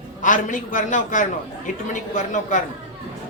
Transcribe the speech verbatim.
ஆறு மணிக்கு உட்காருன்னா உட்காரணும், எட்டு மணிக்கு உட்காருன்னா உட்காரணும்.